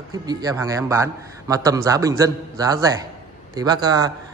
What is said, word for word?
thiết bị em hàng em bán mà tầm giá bình dân, giá rẻ thì bác